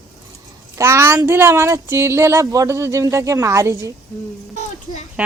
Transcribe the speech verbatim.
କାନ୍ଦିଲା ମାନେ ଚିଲେଇଲା ବଡ ଯେମିତି ତାକେ ମାରିଛି।